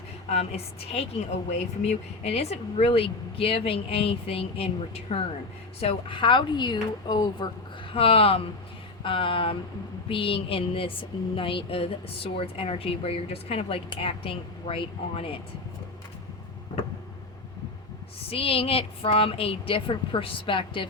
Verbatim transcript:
um, is taking away from you and isn't really giving anything in return. So how do you overcome um, being in this Knight of Swords energy where you're just kind of like acting right on it? Seeing it from a different perspective